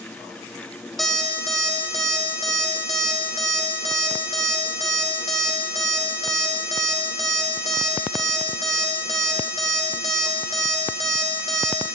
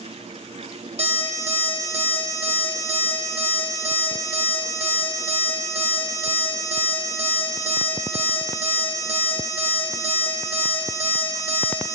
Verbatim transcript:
(no speech)